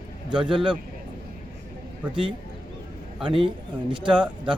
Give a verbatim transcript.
जॉर्जला प्रति आणि निष्ठा दाखव